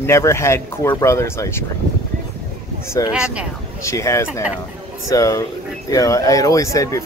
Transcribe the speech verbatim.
Never had Core Brothers ice cream. So I have now. She has now. So, you know, I had always said before.